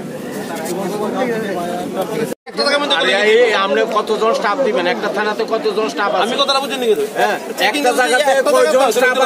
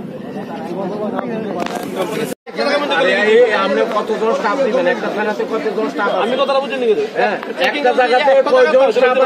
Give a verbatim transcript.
আপনি কতজন স্টাফ দিবেন? একটা থানাতে কতজন স্টাফ আছে? আমি কথাটা বুঝিনি। হ্যাঁ, একটা জায়গাতে কয়জন স্টাফ